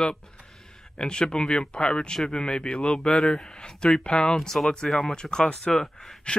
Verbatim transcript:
up and ship them via pirate shipping, maybe a little better, three pounds. So let's see how much it costs to ship.